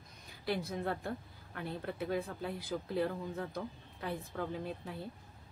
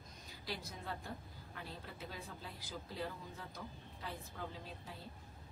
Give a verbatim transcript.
Tension जातं आणि प्रत्येक वेळेस आपला हिशोब क्लिअर होऊन जातो, काहीच प्रॉब्लेम येत नाही.